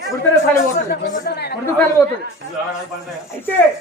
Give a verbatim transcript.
ఉడితేనే సాలిపోతుంది ఉడితే సాలిపోతుంది అయితే